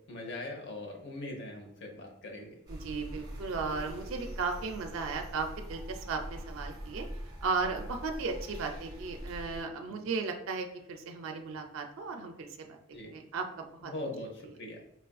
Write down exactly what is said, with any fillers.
मज़ा आया और उम्मीद है हम फिर बात करेंगे। जी, बिल्कुल और मुझे भी काफ़ी मज़ा आया, काफ़ी दिलचस्प आपने सवाल किए और बहुत ही अच्छी बातें की। अ, मुझे लगता है कि फिर से हमारी मुलाकात हो और हम फिर से बातें जी, करें। आपका बहुत-बहुत बहुत-बहुत शुक्रिया। शुक्रिया।